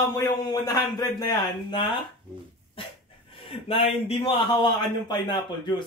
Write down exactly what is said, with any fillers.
mo yung one hundred na yan na na hindi mo hahawakan yung pineapple juice.